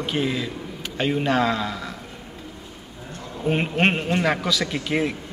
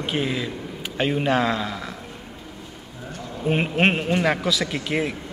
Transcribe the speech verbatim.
que hay una, un, un, una cosa que, que